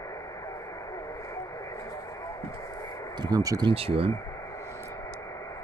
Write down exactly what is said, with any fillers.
Trochę przekręciłem.